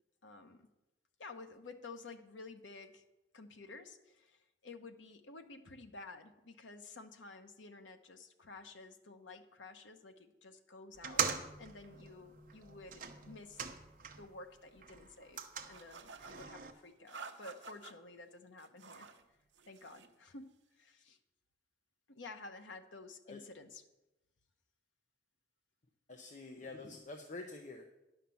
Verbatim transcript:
um, yeah, with, with those like really big computers, it would be, it would be pretty bad because sometimes the internet just crashes, the light crashes, like it just goes out, and then you, you would miss the work that you didn't save, and then you would have a freak out. But fortunately, that doesn't happen here. Thank God. Yeah, I haven't had those incidents. I see. Yeah, that's that's great to hear.